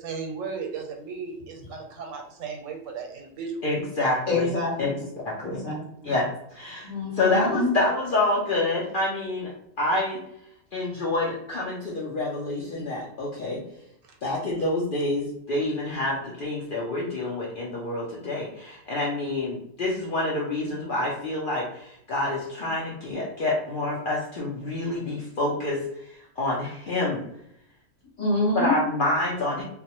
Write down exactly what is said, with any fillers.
same way, it doesn't mean it's gonna come out the same way for that individual. Exactly. Exactly. Exactly. Exactly. Yes. Mm-hmm. So that was that was all good. I mean, I enjoyed coming to the revelation that okay, back in those days, they even have the things that we're dealing with in the world today. And I mean, this is one of the reasons why I feel like God is trying to get get more of us to really be focused on Him. Mm-hmm. Put our minds on